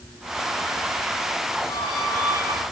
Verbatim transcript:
(no speech)